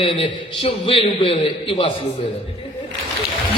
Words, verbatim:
Щоб ви любили і вас любили.